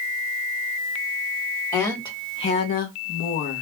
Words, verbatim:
Aunt Hannah Moore.